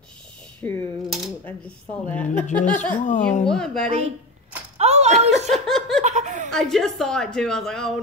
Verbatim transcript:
Shoot, I just saw that. You just won. You won, buddy. I, oh, I, was, I just saw it too. I was like, oh